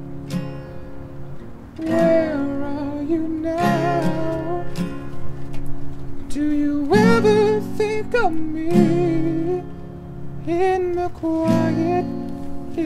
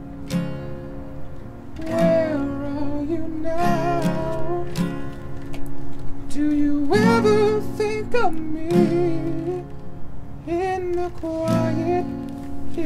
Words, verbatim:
Where are you now? Do you ever think of me in the quiet?